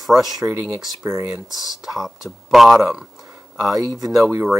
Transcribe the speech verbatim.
frustrating experience top to bottom. Uh, even though we were